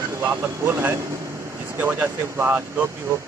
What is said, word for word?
वहाँ पर पोल है जिसके वजह से वहाँ स्टॉप भी हो